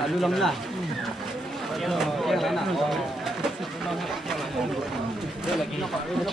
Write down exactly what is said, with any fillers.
Ano lang na.